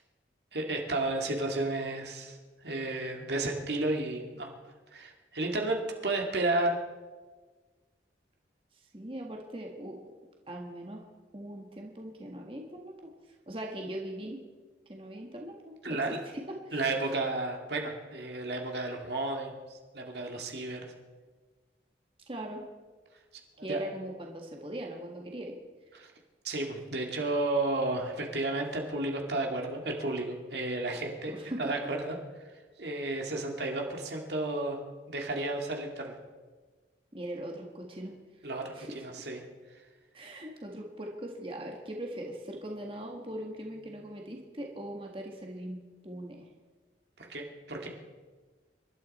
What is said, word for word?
he estado en situaciones eh, de ese estilo y no. El internet puede esperar. Sí, aparte, hu- al menos hubo un tiempo en que no había internet, po. O sea, que yo viví que no había internet, po, no La, existía. la época, bueno, eh, la época de los modems, la época de los cibers. Claro, que era Ya. como cuando se podía, no cuando quería. Sí, pues, de hecho, efectivamente el público está de acuerdo, el público, eh, la gente está de acuerdo. Eh, sesenta y dos por ciento dejaría de usar el internet. Mira el otro cochino. Los otros cochinos, sí. Otros puercos, ya, a ver, ¿qué prefieres? ¿Ser condenado por un crimen que no cometiste o matar y salir impune? ¿Por qué? ¿Por qué?